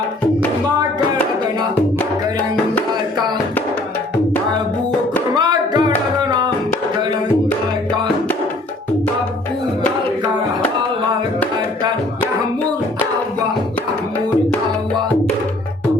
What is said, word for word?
माकरदना मकरंदाका अबू माकरदना मकरंदाका अबू बालका हवा करता यहमुर आवा यहमुर आवा